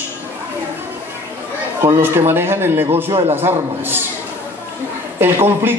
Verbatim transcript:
con los que manejan el negocio de las armas. El conflicto